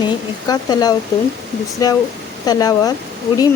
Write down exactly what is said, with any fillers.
एका तलावातून दुसऱ्या तलावात उडी